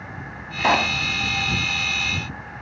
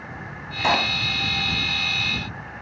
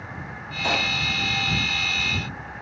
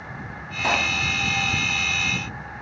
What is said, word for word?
(no speech)